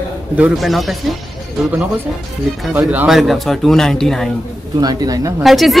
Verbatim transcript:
दो रुपए नौ पैसे दो रुपए नौ पैसे लिखा है पर ग्राम पर ग्राम sorry to ninety nine to ninety nine ना हर चीज